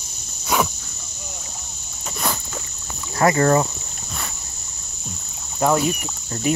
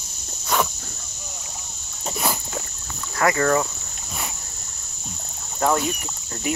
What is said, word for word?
Hi, girl. Dolly, you,